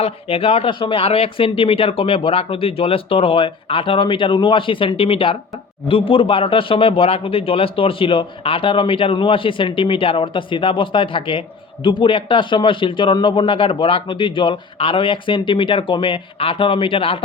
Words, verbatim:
এগারোটার সময় আরও এক সেন্টিমিটার কমে বরাক নদীর জলের স্তর হয় আঠারো মিটার উনআশি সেন্টিমিটার। দুপুর বারোটার সময় বরাক নদীর জলের স্তর ছিল আঠারো মিটার উনআশি সেন্টিমিটার, অর্থাৎ স্থিতাবস্থায় থাকে। দুপুর একটার সময় শিলচর অন্নপূর্ণাঘাট বরাক নদীর জল আরও এক সেন্টিমিটার কমে আঠারো মিটার